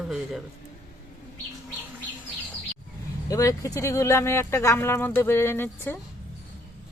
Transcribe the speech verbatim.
হয়ে যাবে। এবারে খিচুড়িগুলো আমি একটা গামলার মধ্যে বেড়ে নিচ্ছি।